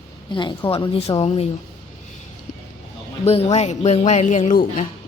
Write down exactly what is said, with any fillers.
ยังไงคลอดวันที่สองนี่อยู่เบิ่งไว้เบิ่งไว้เลี้ยงลูกนะ